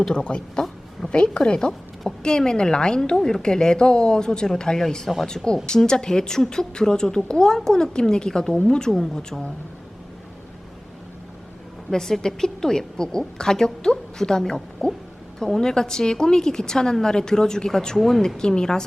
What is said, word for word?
들어가 있다. 페이크 레더? 어깨에는 라인도 이렇게 레더 소재로 달려 있어가지고 진짜 대충 툭 들어줘도 꾸안꾸 느낌 내기가 너무 좋은 거죠. 맸을 때 핏도 예쁘고 가격도 부담이 없고 오늘같이 꾸미기 귀찮은 날에 들어주기가 좋은 느낌이라서